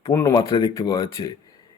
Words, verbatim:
পূর্ণ মাত্রায় দেখতে পাওয়া যাচ্ছে।